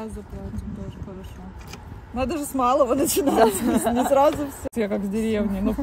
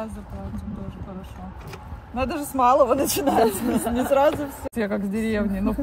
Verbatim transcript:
Заплатим тоже хорошо. Но это же с малого начинается, не, не сразу все. Я как в деревне. Ну,